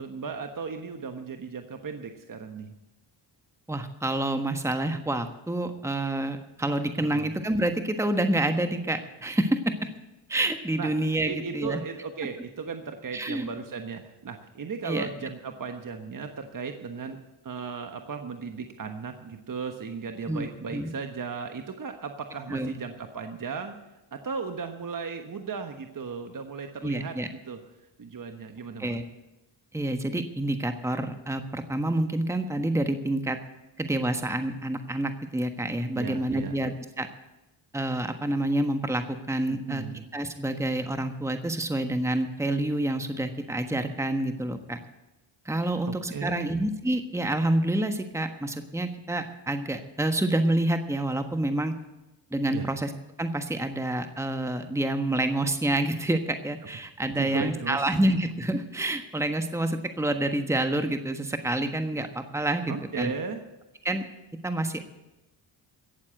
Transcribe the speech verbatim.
Menurut Mbak, atau ini udah menjadi jangka pendek sekarang nih? Wah, kalau masalah waktu, eee, kalau dikenang itu kan berarti kita udah nggak ada nih, Kak, di Nah, dunia i gitu itu ya. it oke, itu kan terkait yang barusan ya. Nah, ini kalau Iya iya. jangka panjangnya terkait dengan, eee, apa, mendidik anak gitu sehingga dia baik-baik Mhm. saja, itu Kak, apakah masih Betul. jangka panjang atau udah mulai mudah gitu, udah mulai Iya terlihat iya. gitu tujuannya, gimana Oke. Mbak? Iya, jadi indikator, eee, pertama mungkin kan tadi dari tingkat kedewasaan anak-anak gitu ya, Kak, ya. Iya Bagaimana dia iya. bisa, eee, apa namanya, memperlakukan, eee, kita Mhm. sebagai orang tua itu sesuai dengan value yang sudah kita ajarkan gitu loh, Kak. Kalau untuk sekarang Oke. ini sih, ya alhamdulillah sih, Kak, maksudnya kita agak eee, sudah melihat ya walaupun memang dengan Iya. proses itu kan pasti ada, eee, dia melengosnya gitu ya, Kak, ya, ada yang Melengos. salahnya gitu. Melengos itu maksudnya keluar dari jalur gitu, sesekali kan nggak papa lah gitu kan. Oke. Tapi kan kita masih